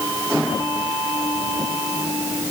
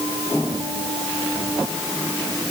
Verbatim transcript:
(no speech)